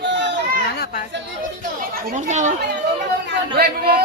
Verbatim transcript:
Wala pa.